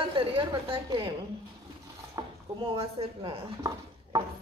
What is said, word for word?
anterior, ¿verdad? Que cómo va a ser la